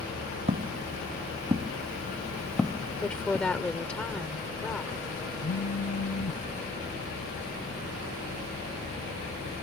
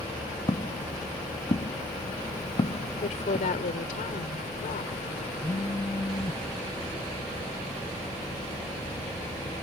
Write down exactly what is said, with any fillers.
But for that little time, wow.